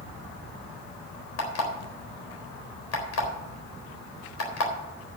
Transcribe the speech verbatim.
(no speech)